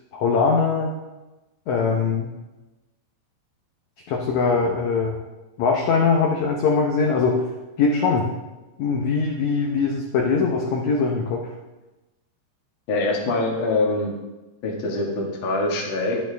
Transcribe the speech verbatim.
Paulaner, ähm, ich glaube sogar äh, Warsteiner habe ich ein, zwei Mal gesehen. Also geht schon. Wie, wie, wie ist es bei dir so? Was kommt dir so in den Kopf? Ja, erstmal ähm, finde ich das ja total schräg,